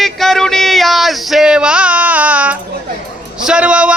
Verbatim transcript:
करुणी या सेवा सर्व